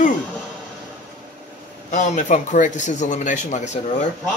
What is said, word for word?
Um, if I'm correct, this is elimination, like I said earlier.